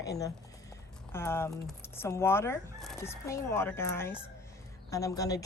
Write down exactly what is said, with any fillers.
in the um, some water, just plain water, guys. And I'm gonna